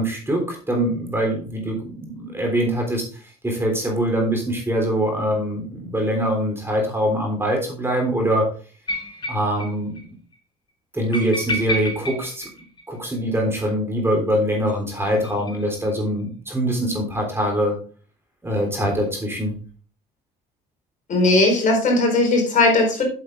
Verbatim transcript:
Am Stück, dann weil, wie du erwähnt hattest, dir fällt's ja wohl dann 'n bisschen schwer, so, ähm, über längeren Zeitraum am Ball zu bleiben oder, ähm, wenn du jetzt 'ne Serie guckst, guckst du die dann schon lieber über 'n längeren Zeitraum und lässt da so 'n zumindest so 'n paar Tage, äh, Zeit dazwischen? Ne, ich lasse dann tatsächlich Zeit dazwi